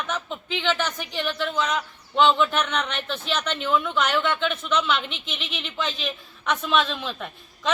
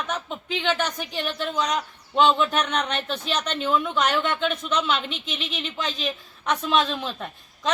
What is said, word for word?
आता पप्पी गट असं केलं तर मला वावगं ठरणार नाही. तशी आता निवडणूक आयोगाकडे सुद्धा मागणी केली गेली पाहिजे असं माझं मत आहे.